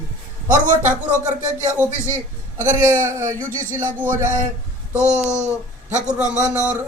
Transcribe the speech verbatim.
और वो ठाकुर होकर के ओबीसी अगर ये यूजीसी लागू हो जाए तो ठाकुर ब्राह्मण और